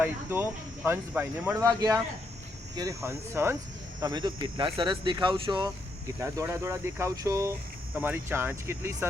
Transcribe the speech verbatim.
તો હંસભાઈને મળવા ગયા કે અરે હંસ હંસ તમે તો કેટલા સરસ દેખાવ છો, કેટલા દોડા દોડા દેખાવ છો, તમારી ચાંચ કેટલી સરસ